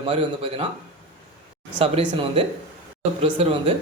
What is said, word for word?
மாதிரி வந்து பார்த்திங்கன்னா சப்ரீசன் வந்து ப்ரெஷர் வந்து